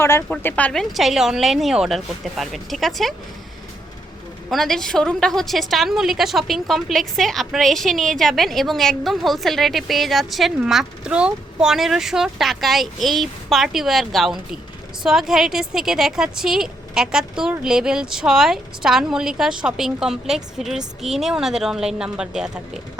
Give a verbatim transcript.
Order করতে পারবেন, চাইলে অনলাইনে অর্ডার করতে পারবেন, ঠিক আছে। ওনাদের শোরুমটা হচ্ছে স্টান মল্লিকা শপিং কমপ্লেক্সে, আপনারা এসে নিয়ে যাবেন এবং একদম হোলসেল রেটে পেয়ে যাচ্ছেন মাত্র পনেরোশো টাকায় এই পার্টিওয়্যার গাউনটি। সোয়াগ হেরিটেজ থেকে দেখাচ্ছি, একাত্তর লেভেল ছয় স্টান মল্লিকা শপিং কমপ্লেক্স। ভিডিওর স্ক্রিনে ওনাদের অনলাইন নাম্বার দেওয়া থাকবে।